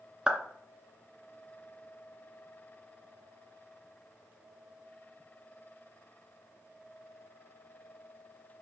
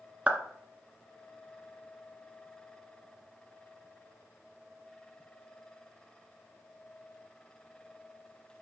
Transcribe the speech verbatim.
(no speech)